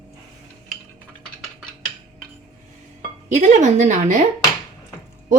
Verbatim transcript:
இதில் வந்து நான்